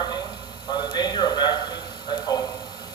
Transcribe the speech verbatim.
on the danger of accidents at home.